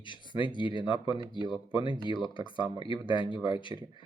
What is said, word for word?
з неділі на понеділок, понеділок так само і вдень, і ввечері.